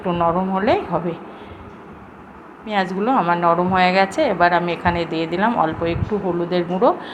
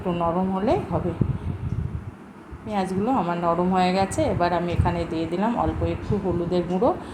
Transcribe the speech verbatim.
একটু নরম হলেই হবে। পেঁয়াজগুলো আমার নরম হয়ে গেছে। এবার আমি এখানে দিয়ে দিলাম অল্প একটু হলুদের গুঁড়ো